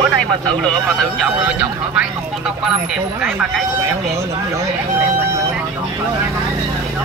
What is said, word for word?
Bữa nay mà tự lựa mà tự chọn lựa chọn thoải mái, không cô tông ba mươi lăm ngàn một cái, ba cái một trăm ngàn.